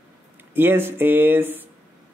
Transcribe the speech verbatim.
Yes, es